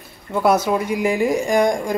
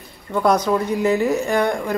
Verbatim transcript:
ഇപ്പോൾ കാസർഗോഡ് ജില്ലയിൽ ഒരു